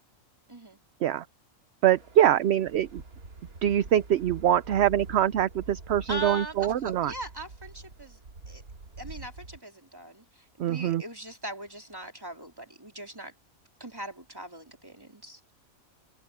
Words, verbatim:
Mhm. Yeah. But, yeah, I mean, it do you think that you want to have any contact with this person going Um, of forward or course, not? yeah, our friendship is. It, I mean, our friendship isn't done. We. Mhm. It was just that we're just not travel buddy. We're just not compatible traveling companions.